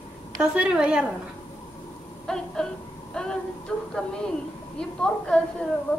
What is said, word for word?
Þá þurfum við að jarða hana. En, en, en þetta er dúkka mín. Ég borgaði fyrir hana.